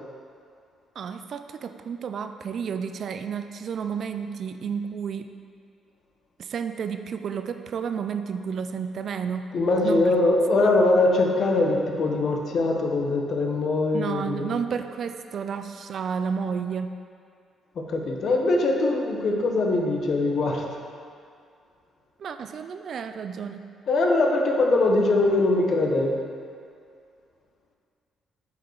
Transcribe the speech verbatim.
Ah, il fatto è che appunto va a periodi, cioè in- ci sono momenti in cui sente di più quello che prova e momenti in cui lo sente meno. Non Immagino per ora, ora non forza. andrà a cercare che è tipo divorziato con le tre mogli. No, non per questo lascia la moglie. Ho capito. E invece tu che cosa mi dici al riguardo? Ma secondo me ha ragione. E allora perché quando lo dicevo io non mi credevi?